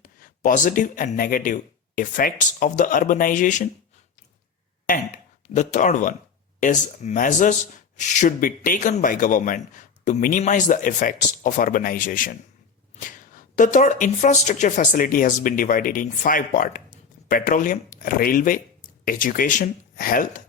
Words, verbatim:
positive and negative effects of the urbanization. And the third one is measures should be taken by government to minimize the effects of urbanization. The third infrastructure facility has been divided in five parts: petroleum, railway, education, health